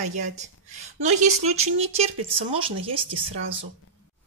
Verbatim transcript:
стоять. Но если очень не терпится, можно есть и сразу.